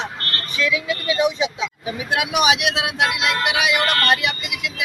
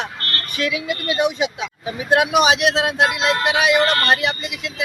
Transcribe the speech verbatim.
शेअरिंगने तुम्ही जाऊ शकता. तर मित्रांनो, अजय सरांसाठी लाईक करा. एवढं भारी ऍप्लिकेशन